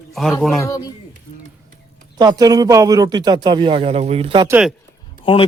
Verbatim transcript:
ਹਰਗੁਣ ਚਾਚੇ ਨੂੰ ਵੀ ਪਾਓ ਵੀ ਰੋਟੀ ਚਾਚਾ ਵੀ ਆ ਗਿਆ ਲਓ ਵੀ ਚਾਚੇ ਹੁਣ